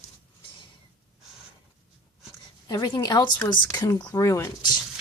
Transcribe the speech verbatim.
Everything else was congruent.